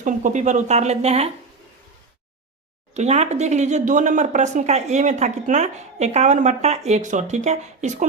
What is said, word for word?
इसको हम कॉपी पर उतार लेते हैं। तो यहाँ पे देख लीजिए दो नंबर प्रश्न का ए में था कितना, इक्यावन बट्टा एक सौ, ठीक है। इसको